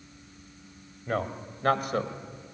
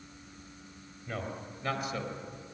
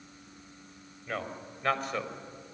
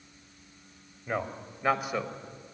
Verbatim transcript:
No, not so.